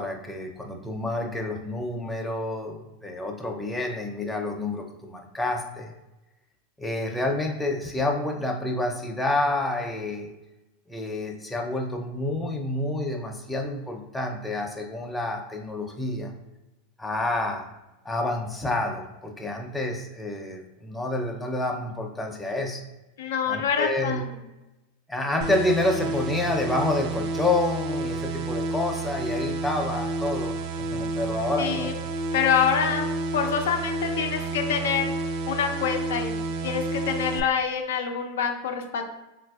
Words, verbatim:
para que cuando tú marques los números, eh, otro viene y mira los números que tú marcaste. Eh, realmente se ha vuel- la privacidad eh, eh, se ha vuelto muy, muy demasiado importante a, según la tecnología ha, ha avanzado, porque antes eh, no, le- no le dábamos importancia a eso. No, no era Antes tan a- Antes el dinero se ponía debajo del colchón y ese tipo de cosas, y ahí estaba todo, pero ahora no. sí, pero ahora forzosamente tienes que tener una cuenta y tienes que tenerlo ahí en algún banco respaldado